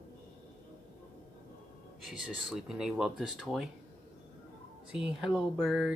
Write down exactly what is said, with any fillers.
She's asleep and they love this toy. See, hello bird.